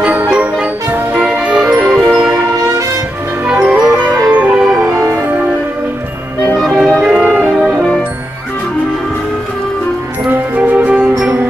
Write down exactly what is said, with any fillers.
(no speech)